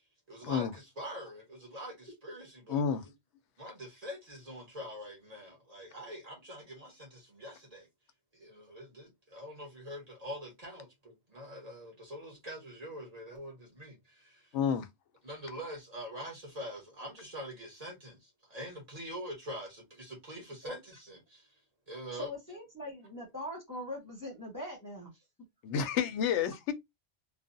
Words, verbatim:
It was a lot mm. of conspiring. It was a lot of conspiracy, but mm. my defense is on trial right now. Like I, I'm trying to get my sentence from yesterday. You know, this, this, I don't know if you heard the, all the accounts, but not uh, the, some of those accounts was yours, man. That wasn't just me. Mm. Nonetheless, uh, Rashafaz, I'm just trying to get sentenced. I ain't a plea or a trial. It's a, it's a plea for sentencing. You know? So it seems like Nathar's going to represent Nabat now. Yes.